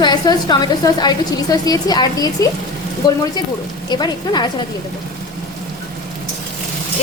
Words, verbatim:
Soya sauce, tomato sauce আর একটু chilli sauce দিয়েছি, আর দিয়েছি গোলমরিচের গুঁড়ো। এবার একটু নাড়াচাড়া দিয়ে দেবো।